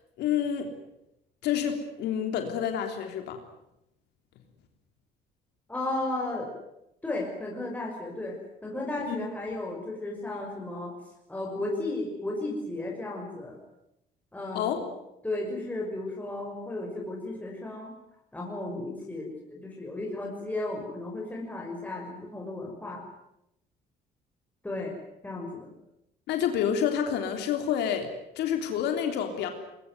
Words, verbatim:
嗯，这是嗯本科的大学是吧？呃，对，本科的大学，对，本科大学还有就是像什么呃国际国际节这样子，嗯，哦，对，就是比如说会有一些国际学生，然后我们一起就是有一条街，我们可能会宣传一下就不同的文化，对，这样子。那就比如说他可能是会，就是除了那种比较